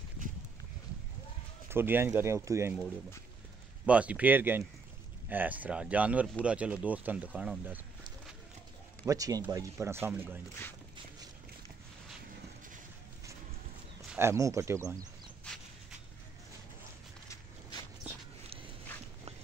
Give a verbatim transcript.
थोड़ी इंज करें उत्तों इंज मोड़ो बस जी फेर के इस तरह जानवर पूरा चलो दोस्तों दिखाना होंगे वच्छी इंज पाई जी पर सामने गाय ए मुँह पट्टियो गाय